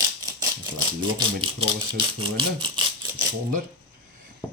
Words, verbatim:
Ik laat die lopen met die grove zout gewonnen. Zonder.